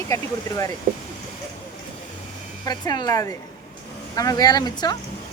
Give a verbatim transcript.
கட்டி கொடுத்துருவாரு. பிரச்சனை இல்லாது நம்மளுக்கு வேலை மிச்சம்.